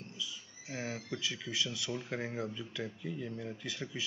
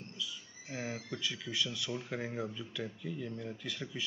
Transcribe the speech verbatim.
कुछ question solve करेंगे object type के। ये मेरा तीसरा क्वेश्चन